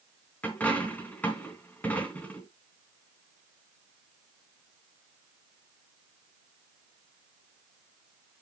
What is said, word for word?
(no speech)